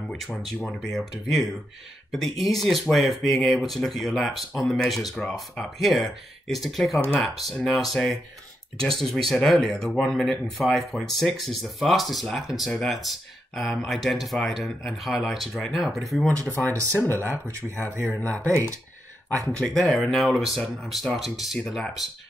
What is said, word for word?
which ones you want to be able to view. But the easiest way of being able to look at your laps on the measures graph up here is to click on laps and now say, just as we said earlier, the one minute and five point six is the fastest lap, and so that's um, identified and, and highlighted right now. But if we wanted to find a similar lap, which we have here in lap eight, I can click there, and now all of a sudden I'm starting to see the laps